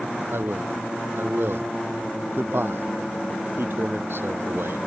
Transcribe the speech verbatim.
I will. I will. Goodbye. He turned himself away.